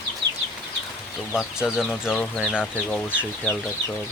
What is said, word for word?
তো বাচ্চা যেন জ্বর হয়ে না থাকে অবশ্যই খেয়াল রাখতে হবে।